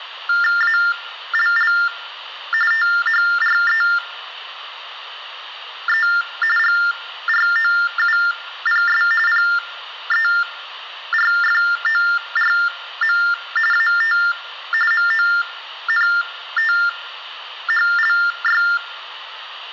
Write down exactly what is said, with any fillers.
(no speech)